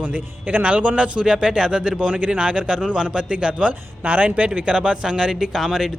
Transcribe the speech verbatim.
ఉంది. ఇక నల్గొండ, సూర్యాపేట, యాదాద్రి భువనగిరి, నాగర్ కర్నూలు, వనపర్తి, గద్వాల్, నారాయణపేట, వికారాబాద్, సంగారెడ్డి, కామారెడ్డి